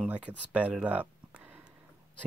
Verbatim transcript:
like it sped it up.